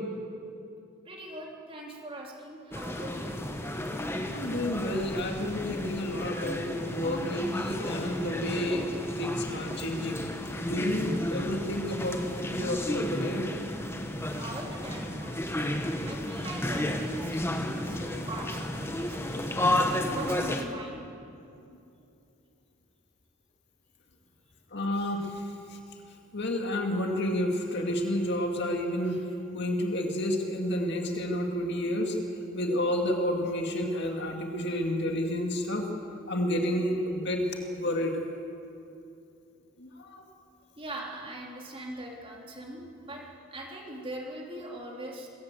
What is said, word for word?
Pretty good. Thanks for asking. How about you? Well, I've been thinking a lot about lately on the way things are changing. When you think about your field, but if you need to, yeah, example. Uh, let's provide that. Uh, well, I'm wondering if traditional jobs are even going to exist in the next ten or twenty years with all the automation and artificial intelligence stuff. I'm getting a bit worried. Yeah, I understand that concern, but I think there will be always